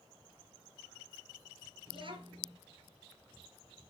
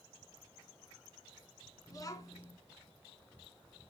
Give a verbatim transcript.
Yep.